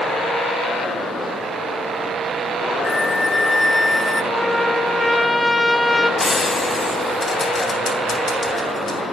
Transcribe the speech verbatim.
(no speech)